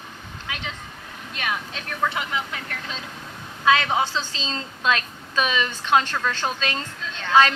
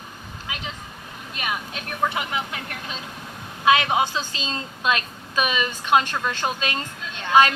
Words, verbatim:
I just, yeah, if you're, we're talking about Planned Parenthood, I've also seen, like, those controversial things. Yeah. I'm